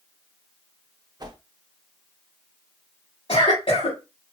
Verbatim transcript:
(no speech)